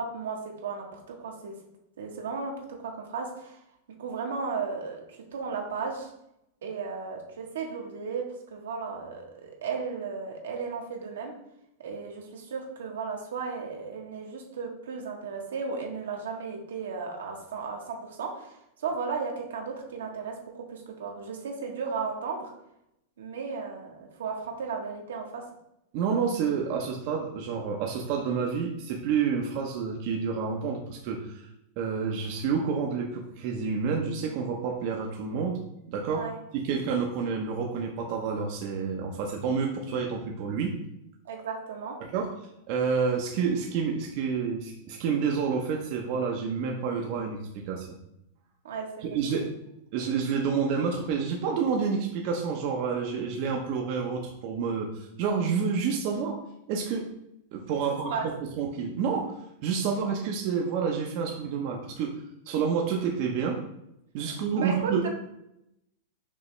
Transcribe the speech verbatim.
Moi, c'est toi, n'importe quoi, c'est vraiment n'importe quoi comme phrase. Du coup, vraiment, euh, tu tournes la page et euh, tu essaies de l'oublier parce que voilà, euh, elle, euh, elle, elle en fait de même. Et je suis sûre que voilà, soit elle, elle n'est juste plus intéressée ou elle ne l'a jamais été à cent pour cent, soit voilà, il y a quelqu'un d'autre qui l'intéresse beaucoup plus que toi. Je sais, c'est dur à entendre, mais il euh, faut affronter la vérité en face. Non, non, c'est à ce stade, genre, à ce stade de ma vie, c'est plus une phrase qui est dure à entendre parce que euh, je suis au courant de l'hypocrisie humaine, je sais qu'on va pas plaire à tout le monde, d'accord? Ouais, Si quelqu'un ne connaît, ne reconnaît pas ta valeur, c'est, enfin, c'est tant mieux pour toi et tant pis pour lui. exactement. D'accord? Euh, ce qui, ce qui, ce qui, ce qui me désole au fait, c'est voilà, j'ai même pas eu droit à une explication. Ouais, c'est Je, je l'ai je- je l'ai demandé à maintes reprises. J'ai pas demandé une explication, genre euh, je, je l'ai imploré ou autre pour me. Genre, je veux juste savoir, est-ce que. Pour qu'est-ce qui se avoir un passe. peu tranquille. Non, juste savoir, est-ce que c'est. Voilà, j'ai fait un truc de mal. Parce que selon moi, tout était bien. Jusqu'au Bah bout écoute, de.